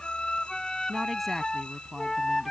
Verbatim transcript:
"Not exactly," replied the mendicant.